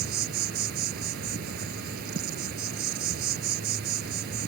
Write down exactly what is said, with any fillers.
(no speech)